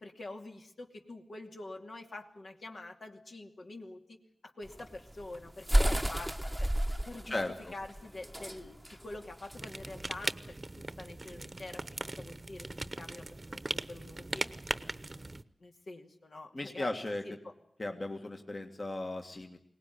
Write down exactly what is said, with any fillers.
perché ho visto che tu quel giorno hai fatto una chiamata di cinque minuti a questa persona, perché l'hai fatta, cioè, pur Certo. giustificarsi de del di quello che ha fatto, quando in realtà, cioè, tu sta necessary therapy, cosa vuol dire che ti chiami una persona cinque minuti? Nel senso, no, Mi magari spiace che tipo tu che abbia avuto un'esperienza simile.